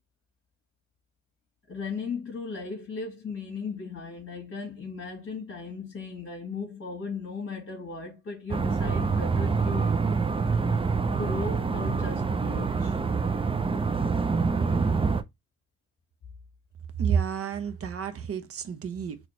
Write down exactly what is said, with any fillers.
Running through life leaves meaning behind. I can imagine time saying, I move forward no matter what, but you decide whether you grow or just vanish. Yeah, and that hits deep.